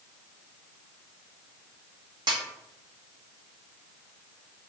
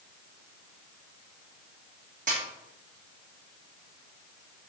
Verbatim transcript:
(no speech)